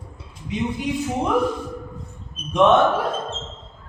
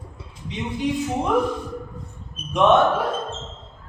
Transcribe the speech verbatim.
beautiful girl